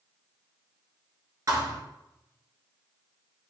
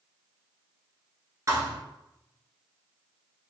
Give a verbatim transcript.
(no speech)